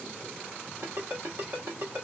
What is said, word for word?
(no speech)